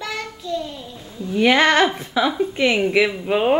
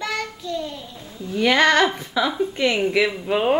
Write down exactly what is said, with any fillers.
Pumpkin. Yeah, pumpkin. Good boy.